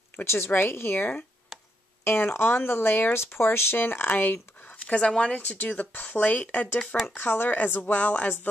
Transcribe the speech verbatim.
which is right here. And on the layers portion, I because I wanted to do the plate a different color as well as the